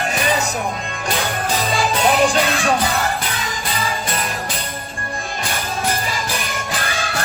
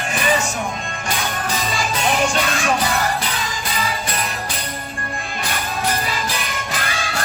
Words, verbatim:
Eso. Vamos, Edison.